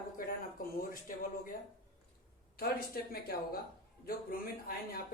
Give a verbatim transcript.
एवोकेटाइन आपका more stable हो गया। थर्ड स्टेप में क्या होगा, जो ब्रोमीन आयन यहाँ पे